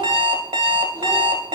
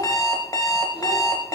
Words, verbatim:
(no speech)